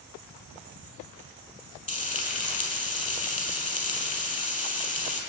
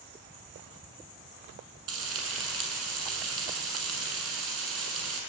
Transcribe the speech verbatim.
(no speech)